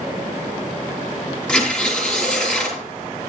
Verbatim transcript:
(no speech)